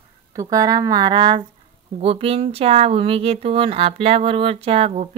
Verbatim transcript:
तुकाराम महाराज गोपींच्या भूमिकेतून आपल्याबरोबरच्या गोपी